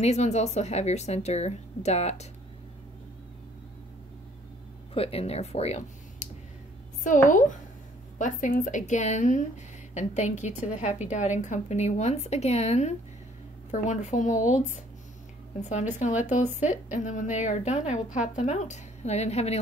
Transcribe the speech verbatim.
These ones also have your center dot put in there for you. So, blessings again, and thank you to the Happy Dotting Company once again for wonderful molds. And so I'm just going to let those sit, and then when they are done I will pop them out. And I didn't have any